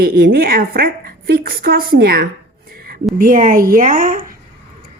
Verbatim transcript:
Ini efek fixed cost-nya. Biaya